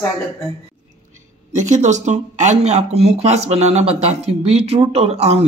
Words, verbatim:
स्वागत है। देखिए दोस्तों, आज मैं आपको मुखवास बनाना बताती हूँ, बीट रूट और आंवला।